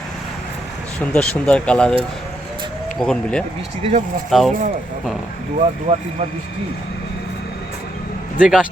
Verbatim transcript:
সুন্দর সুন্দর কালারের বোগনভিলিয়া। বৃষ্টিতে সব তাও যে গাছ